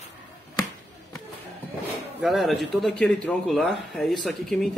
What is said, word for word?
Galera, de todo aquele tronco lá, é isso aqui que me interessa.